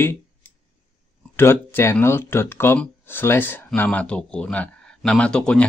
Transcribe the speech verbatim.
dot channel dot com slash nama toko. Nah, nama tokonya